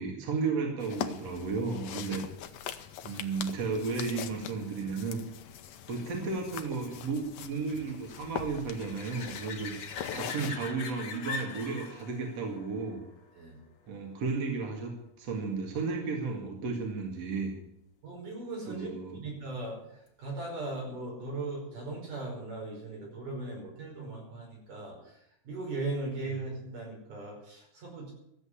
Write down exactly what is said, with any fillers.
설교를 했다고 그러더라고요. 근데 음, 제가 왜 이 말씀을 드리냐면 거기 텐트 같은 거 농민들 뭐 사막에 살잖아요. 그래서 같은 자국이랑 얼마나 모래가 가득했다고 어, 그런 얘기를 하셨었는데 선생님께서는 어떠셨는지. 뭐 미국에서 이제 보니까 가다가 뭐 도로 자동차 건너기 전에 도로변에 모텔도 많고 하니까 미국 여행을 계획하신다니까 서부